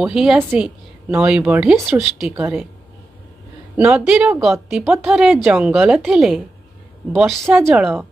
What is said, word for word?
ବୋହି ଆସି ନଈ ବଢ଼ି ସୃଷ୍ଟି କରେ। ନଦୀର ଗତିପଥରେ ଜଙ୍ଗଲ ଥିଲେ ବର୍ଷା ଜଳ